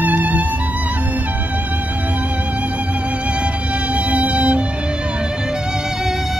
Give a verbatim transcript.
(no speech)